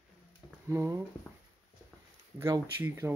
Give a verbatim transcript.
No, gaučík, no.